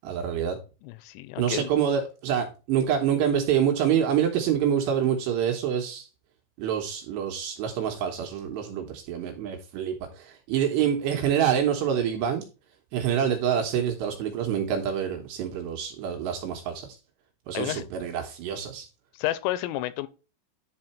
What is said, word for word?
a la realidad. Sí, No sé aunque cómo, de- o sea, nunca, nunca investigué mucho. A mí, a mí lo que sí que me gusta ver mucho de eso es los, los, las tomas falsas, los, los bloopers, tío, me, me flipa. Y, de- y en general, ¿eh? No solo de Big Bang, en general de todas las series, de todas las películas, me encanta ver siempre los, la- las tomas falsas. Pues hay son unas, súper graciosas. ¿sabes cuál es el momento?